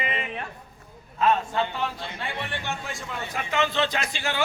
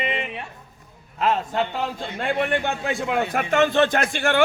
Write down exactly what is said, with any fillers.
हाँ सत्तावन सौ नहीं बोलने के बाद पैसे बढ़ाओ, सत्तावन सौ छियासी करो।